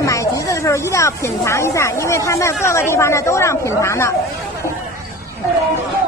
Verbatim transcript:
买橘子的时候一定要品尝一下，因为他们各个地方呢都让品尝的。